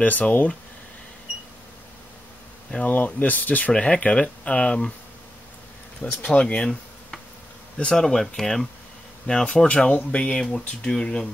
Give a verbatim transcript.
this old. Now, along this, just for the heck of it, um, let's plug in this other webcam. Now, unfortunately, I won't be able to do them